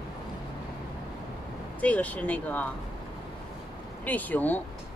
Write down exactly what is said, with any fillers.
这个是那个绿熊，